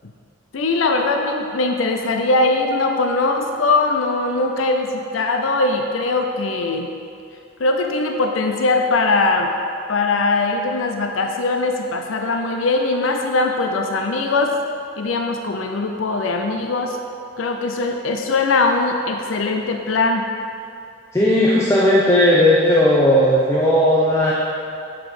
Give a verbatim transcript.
Sí, la verdad me, me interesaría ir, no conozco, no, nunca he visitado y creo que creo que tiene potencial para, para ir unas vacaciones y pasarla muy bien, y más si van pues los amigos, iríamos como en grupo de amigos, creo que sue- suena a un excelente plan. Sí, justamente, de hecho, yo